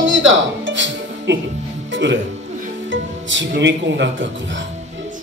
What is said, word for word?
니다 그래, 지금이 꼭 낚았구나.